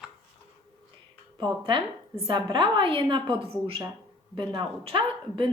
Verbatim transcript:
Potem zabrała je na podwórze, by, naucza, by